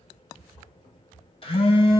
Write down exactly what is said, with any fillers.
(no speech)